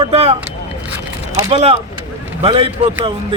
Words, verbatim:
అబ్బల బలైపోతా ఉంది.